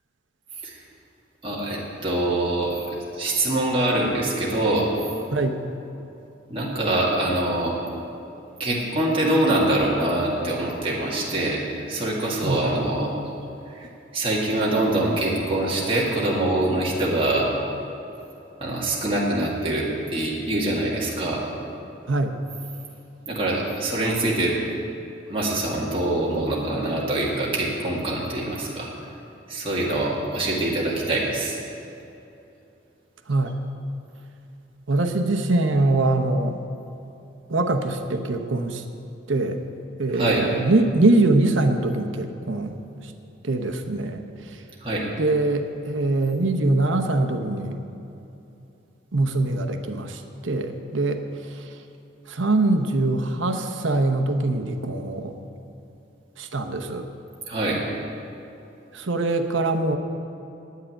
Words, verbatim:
あ、えっと、質問があるんですけど、はい。なんか、あの、結婚ってどうなんだろうなって思ってまして、それこそ、ああの、最近はどんどん結婚して子供を産む人が、あの、少なくなってるって言うじゃないですか。あ、はい。だから、それについて、マサさんはどう思うのかなというか、結婚観と言いますか、そういうのを教えていただきたいです。はい。私自身は、あの、若くして結婚して、はい。えーににじゅうにさいの時に結婚してですね、はい。で、えーにじゅうななさいの時に娘ができまして、で、さんじゅうはっさいの時に離婚をしたんです。はい。それからも